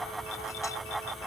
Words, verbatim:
(no speech)